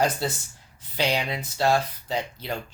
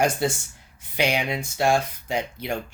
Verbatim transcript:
as this fan and stuff that, you know,